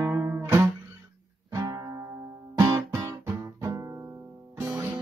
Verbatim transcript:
(no speech)